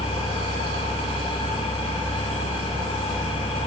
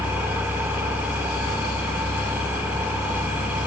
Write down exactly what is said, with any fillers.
(no speech)